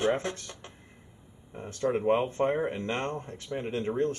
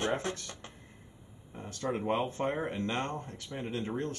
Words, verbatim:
Graphics, uh, started Wildfire, and now expanded into real estate.